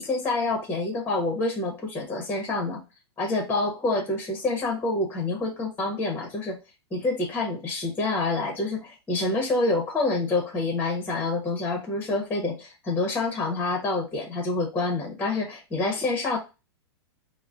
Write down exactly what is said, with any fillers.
线下要便宜的话，我为什么不选择线上呢？而且包括就是线上购物肯定会更方便嘛，就是你自己看你的时间而来，就是你什么时候有空了，你就可以买你想要的东西，而不是说非得很多商场它到点它就会关门，但是你在线上。